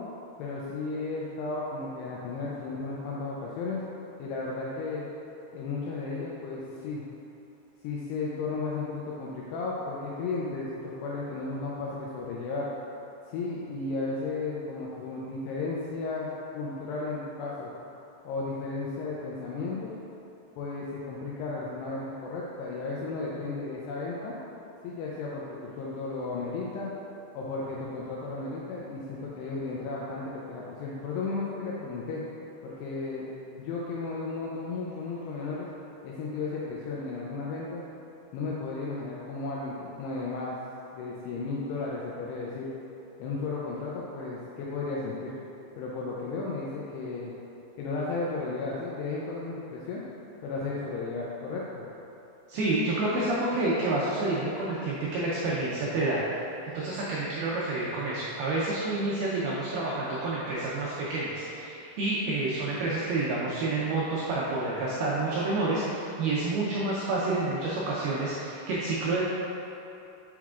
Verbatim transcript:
pero sí he estado como que en la final en unas cuantas ocasiones y la verdad que en muchas de ellas pues sí, sí se torna un poquito complicado porque hay clientes los cuales pues, no son fáciles de sobrellevar, sí, y a veces como con diferencia cultural en el caso o diferencia de pensamiento, pues se complica realizar una venta correcta y a veces uno depende de esa venta, sí, ya sea porque tu sueldo lo amerita o porque tu contrato lo amerita y siento que ellos vendrá bastante de la presión. Por eso mismo que le pregunté, porque yo que me muevo en un mundo mucho, mucho menor, he sentido esa presión en algunas ventas, no me podría imaginar como algo como de más de cien mil dólares, se podría decir, en un solo contrato, pues, ¿qué podría sentir? Pero por lo que veo me dice que, que no la sabe sobrellevar, ¿sí? Que deje con esa presión, pero la sabe sobrellevar, ¿correcto? Sí, yo creo que es algo que, que va sucediendo con el tiempo y que la experiencia te da. Entonces, ¿a qué me quiero referir con eso? A veces tú inicias, digamos, trabajando con empresas más pequeñas y eh, son empresas que, digamos, tienen montos para poder gastar mucho menores y es mucho más fácil en muchas ocasiones que el ciclo de